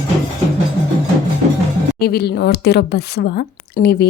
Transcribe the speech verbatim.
ನೀವಿಲ್ಲಿ ನೋಡ್ತಿರೋ ಬಸವ ನೀವೇ